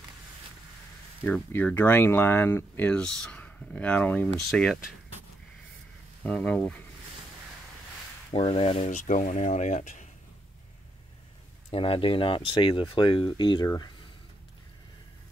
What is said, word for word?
your your drain line is, I don't even see it. I don't know where that is going out at. And I do not see the flue either.